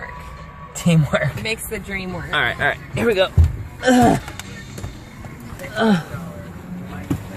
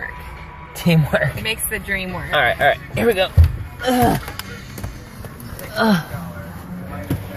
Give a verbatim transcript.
Teamwork. It makes the dream work. All right, all right. Here we go. Ugh. Ugh.